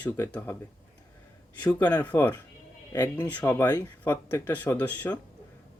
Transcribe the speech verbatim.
শুকাতে হবে। শুকানোর পর একদিন সবাই প্রত্যেকটা সদস্য